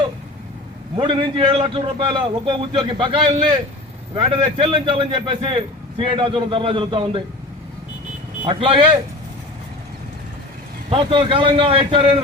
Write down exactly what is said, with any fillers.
మూడు నుంచి ఏడు లక్షల రూపాయల ఒక్కో ఉద్యోగి బకాయిల్ని వెంటనే చెల్లించాలని చెప్పేసి సిఐటి ఆధ్వర్యంలో ధర్నా జరుగుతూ ఉంది. అట్లాగే సంవత్సరాల కాలంగా హెచ్ఆర్ఏ